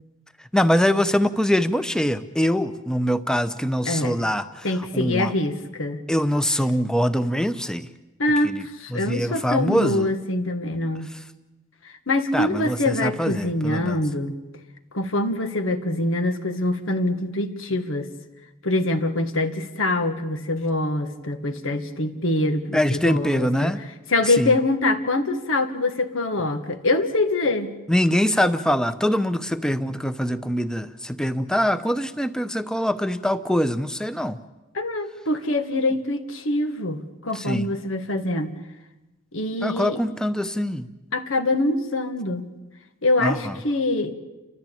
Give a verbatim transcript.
Não, mas aí você é uma cozinha de mão cheia. Eu, no meu caso, que não sou É, lá tem que seguir a uma. risca. Eu não sou um Gordon Ramsay, Ah, aquele eu não cozinheiro sou tão boa famoso. assim também, não. Mas Tá, quando mas você você vai sabe fazer, pelo menos. cozinhando, conforme você vai cozinhando, as coisas vão ficando muito intuitivas. Por exemplo, a quantidade de sal que você gosta, a quantidade de tempero que É você de tempero, gosta. né? Se alguém Sim. perguntar quanto sal que você coloca, eu não sei dizer. Ninguém sabe falar. Todo mundo que você pergunta que vai fazer comida, você pergunta, ah, quanto de tempero que você coloca de tal coisa? Não sei, não. Porque vira intuitivo conforme Sim. você vai fazendo. Ah, coloca um E tanto assim. acaba não usando. Eu acho Aham. que